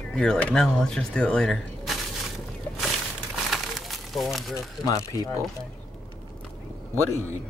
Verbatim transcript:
You're like, no, let's just do it later. My people, what are you